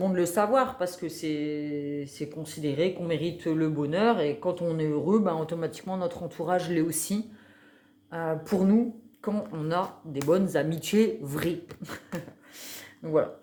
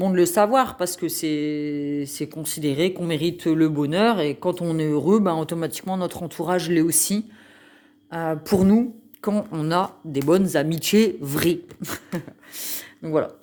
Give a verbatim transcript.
Bon de le savoir parce que c'est c'est considéré qu'on mérite le bonheur et quand on est heureux, ben, automatiquement notre entourage l'est aussi. Euh, pour nous, quand on a des bonnes amitiés vraies. Donc voilà.